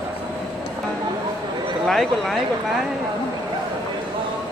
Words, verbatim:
กดไลค์กดไลค์กดไลค์